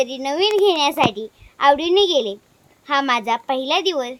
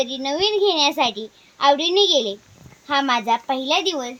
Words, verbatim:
तरी नवीन घेण्यासाठी आवडीने गेले. हा माझा पहिला दिवस